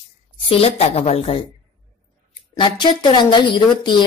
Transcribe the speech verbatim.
சில தகவல்கள். நட்சத்திரங்கள் இருபத்தி ஏழு